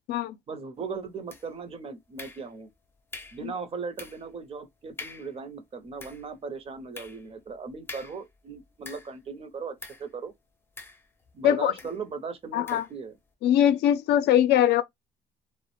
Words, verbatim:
बस वो गलती मत करना जो मैं मैं किया हूँ। बिना ऑफर लेटर, बिना कोई जॉब के तुम रिजाइन मत करना, वरना परेशान हो जाओगी मेरी तरह। अभी करो, मतलब कंटिन्यू करो, अच्छे से करो, बर्दाश्त कर लो, बर्दाश्त करनी पड़ती है। ये चीज तो सही कह रहे हो,